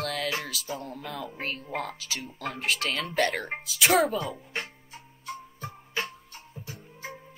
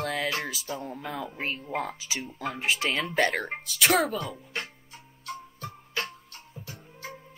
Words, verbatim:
letters, spell them out, rewatch to understand better. It's Turbo!